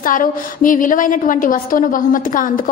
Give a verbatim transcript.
మీ విలువైనటువంటి వస్తువును బహుమతిగా అందుకో